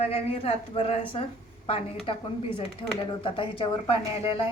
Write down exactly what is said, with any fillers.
बघा मी रातभर असं पाणी टाकून भिजत ठेवलेलं होतं. आता ह्याच्यावर पाणी आलेलं आहे.